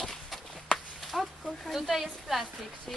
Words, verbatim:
Tutaj jest plastik, czyli